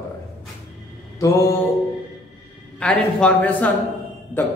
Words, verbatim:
तो an information, the